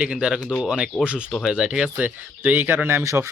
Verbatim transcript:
কিন্তু এরা কিন্তু অনেক অসুস্থ হয়ে যায়, ঠিক আছে। তো এই কারণে আমি সব